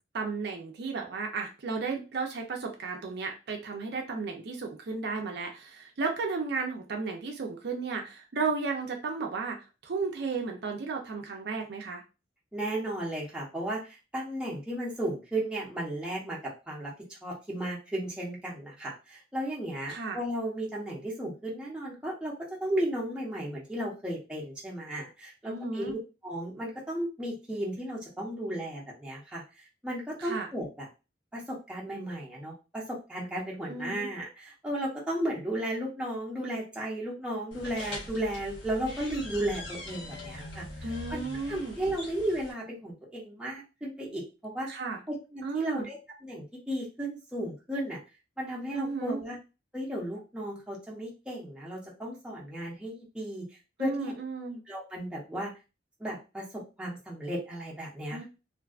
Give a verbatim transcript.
ตำแหน่งที่แบบว่าอะเราได้เราใช้ประสบการณ์ตรงเนี้ยไปทำให้ได้ตำแหน่งที่สูงขึ้นได้มาแล้ว แล้วการทำงานของตำแหน่งที่สูงขึ้นเนี่ย เรายังจะต้องแบบว่าทุ่มเทเหมือนตอนที่เราทำครั้งแรกไหมคะ? แน่นอนเลยค่ะ เพราะว่าตำแหน่งที่มันสูงขึ้นเนี่ย มันแลกมากับความรับผิดชอบที่มากขึ้นเช่นกันน่ะค่ะ แล้วอย่างเงี้ย ค่พอะ เรามีตำแหน่งที่สูงขึ้น แน่นอนก็ เราก็จะต้องมีน้องใหม่ ๆ เหมือนที่เราเคยเป็นใช่ไหม แล้อือฮวก็มีลึ ูกน้อง มันก็ต้องมีทีมที่เราจะต้องดูแล แบบเนี้ยค่ะ มันก็ต้คอง่เกะ ิดแบบประสบการณ์ใหม่ ๆ อะเนาะ ประสบการณ์การเป็นหัวหน้าอืม อะ เออ เราก็ต้องเหมือนดูแลลูกน้อง ดูแลใจลูกน้อง ดูแล ดูแล แล้วเราก็ลืมดูแลตัวเอง แบบเนี้ยค่ะ อืมันก็ทำให้ม เราไม่มีเวลาเป็นของตัวเองมากขึ้นไปอีก เพราะว่าค่ะ ไอ้การที่เราไดเออ ้ตำแหน่งที่ดีขึ้น สูงขึ้นน่ะ มันทำให้เรอืากอฮึ ลัวว่า เฮ้ย เดี๋ยวลูกน้องเขาจะไม่เก่งนะ เราจะต้องสอนงานให้ดี เพือ่ือที่ให้ทม ีๆ มเรามันแบบว่า แบบประสบความสำเร็จ อะไรแบบเนี้ย อืม